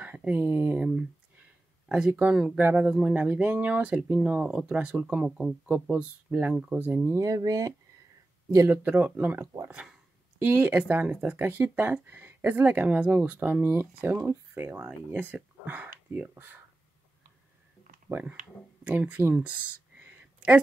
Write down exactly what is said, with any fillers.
eh, así con grabados muy navideños, el pino otro azul como con copos blancos de nieve y el otro no me acuerdo. Y estaban estas cajitas. Esta es la que más me gustó a mí. Se ve muy feo ahí ese... Oh, Dios. Bueno, en fin.